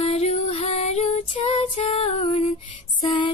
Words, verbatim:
haru haru cha cha